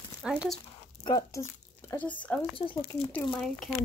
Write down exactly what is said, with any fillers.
I just got this. I just I was just looking through my candy.